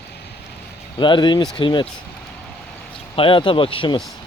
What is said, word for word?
verdiğimiz kıymet, hayata bakışımız.